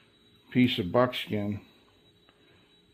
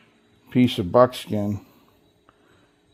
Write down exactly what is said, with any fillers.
piece of buckskin